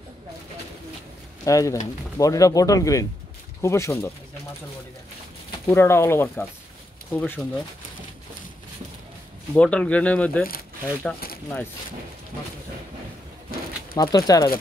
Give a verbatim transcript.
এই যে দেখেন বডিটা বটল গ্রিন, খুবই সুন্দর, পুরাটা অল ওভার কাজ, খুবই সুন্দর বটল গ্রিনের মধ্যে শাড়িটা নাইস, মাত্র চার হাজার।